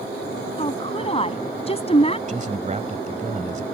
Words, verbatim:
How could I? Just imagine. Jason grabbed up the gun as it